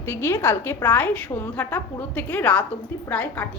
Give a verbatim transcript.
গিয়ে কালকে প্রায় সন্ধ্যাটা পুরো থেকে রাত অবধি প্রায় কাটিয়ে